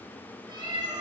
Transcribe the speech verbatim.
(no speech)